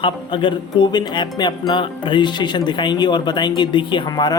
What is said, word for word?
आप अगर कोविन ऐप में अपना रजिस्ट्रेशन दिखाएंगे और बताएंगे देखिए हमारा